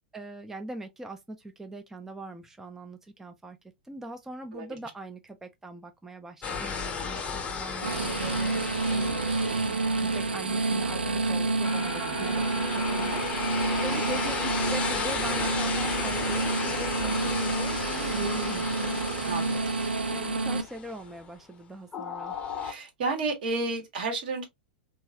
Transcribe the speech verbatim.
Eee, yani, demek ki aslında Türkiye'deyken de varmış, şu an anlatırken fark ettim. Daha sonra burada da Olabilir. aynı köpekten bakmaya başladım. Sonrasında teyzemlerle, böyle, hani, köpek annesiyle arkadaş olduk ve bana bakmaya başladı köpeğimi. Böyle gece üçte tabii ben yatağımdan kalkıyorum, işte, kontrol ediyorum, sonra uyuyor gitti. Anladım. Eee, bu tarz şeyler olmaya başladı daha sonra. Yani, eee, her şeyden önce